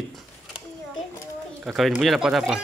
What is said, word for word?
Kakak ini punya dapat apa?